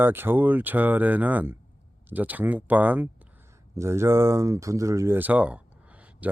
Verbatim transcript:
겨울철에는 이제 장목반 이제 이런 분들을 위해서